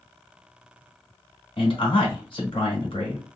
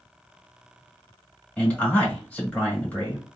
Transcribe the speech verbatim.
"And I," said Brian the Brave.